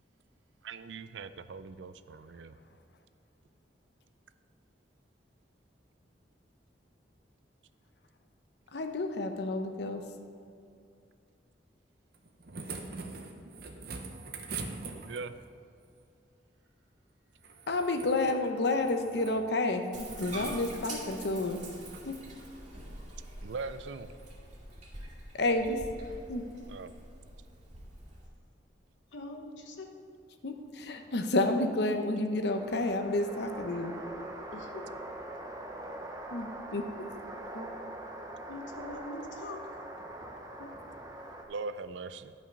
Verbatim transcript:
I knew you had the Holy Ghost for real. I do have the Holy Ghost. Yeah. I'll be glad when Gladys get okay, because I'm just talking to her. Gladys who? Avis. Oh. Oh, what you say? So I'll be glad when you get okay. I'm just talking to you. Lord have mercy.